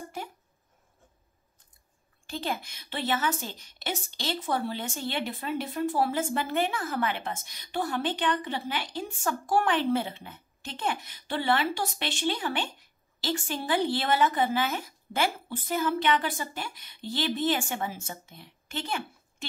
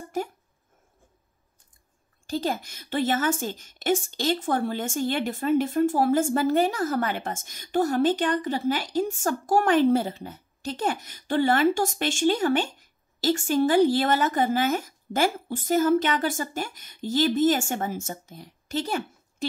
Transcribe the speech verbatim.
सकते हैं। ठीक है, तो यहाँ से इस एक फॉर्मूले से ये डिफरेंट डिफरेंट फॉर्मूलेस बन गए ना हमारे पास, तो हमें क्या रखना है, इन सबको माइंड में रखना है। ठीक है, तो लर्न तो स्पेशली हमें एक सिंगल ये वाला करना है, देन उससे हम क्या कर सकते हैं, ये भी ऐसे बन सकते हैं। ठीक है,